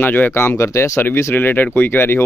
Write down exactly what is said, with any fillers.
जो है काम करते हैं। सर्विस रिलेटेड कोई क्वेरी हो